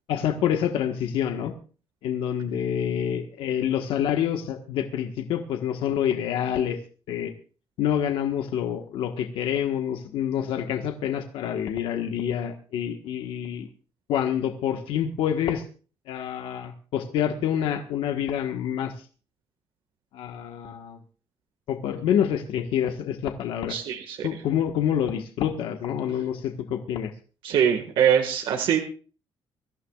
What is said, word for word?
pasar por esa transición, ¿no? En donde eh, los salarios de principio pues no son lo ideal, este, no ganamos lo, lo que queremos, nos, nos alcanza apenas para vivir al día y, y cuando por fin puedes ah, costearte una, una vida más, ah, como por- menos restringida, es, es la palabra. Sí, sí. ¿Cómo, cómo cómo lo disfrutas, no? No, no sé tú qué opinas. Sí, es así.